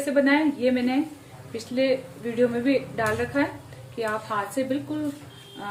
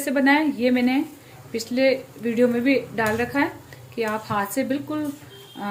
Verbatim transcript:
से बनाए ये मैंने पिछले वीडियो में भी डाल रखा है कि आप हाथ से बिल्कुल